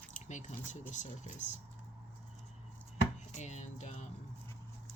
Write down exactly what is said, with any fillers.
may come to the surface. And um,